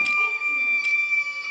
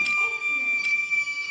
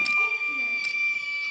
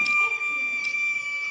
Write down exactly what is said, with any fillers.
(no speech)